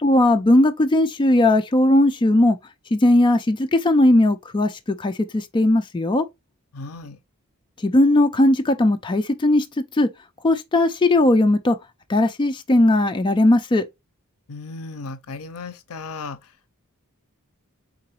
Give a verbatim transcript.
とは文学全集や評論集も自然や静けさの意味を詳しく解説していますよ。はい。自分の感じ方も大切にしつつ、こうした資料を読むと新しい視点が得られます。うーん、わかりました。